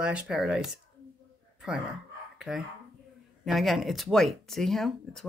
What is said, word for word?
Lash Paradise primer, okay? Now again, it's white. See how? It's white.